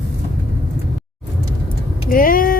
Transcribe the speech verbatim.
Good.